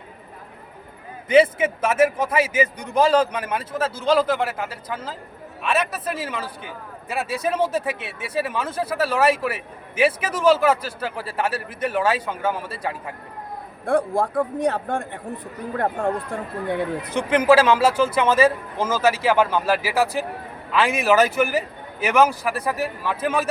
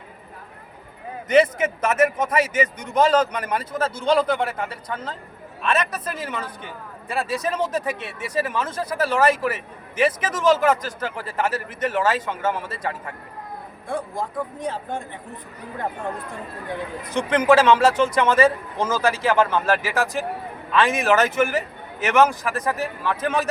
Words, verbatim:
দেশকে তাদের কথাই দেশ দুর্বল মানে মানসিকতা দুর্বল হতে পারে তাদের ছাড় নয়। আর একটা শ্রেণীর মানুষকে যারা দেশের মধ্যে থেকে দেশের মানুষের সাথে লড়াই করে দেশকে দুর্বল করার চেষ্টা করছে তাদের বিরুদ্ধে লড়াই সংগ্রাম আমাদের জারি থাকবে। ওয়াকফ নিয়ে আপনার এখন সুপ্রিম কোর্টে আপনার অবস্থান কোন জায়গায় রয়েছে? সুপ্রিম কোর্টে মামলা চলছে আমাদের, পনেরো তারিখে আবার মামলার ডেট আছে, আইনি লড়াই চলবে এবং সাথে সাথে মাঠে ময়দানে